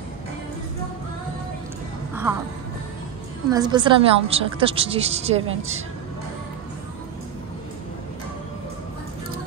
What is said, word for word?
Aha, u nas bez ramionczek, też trzydzieści dziewięć.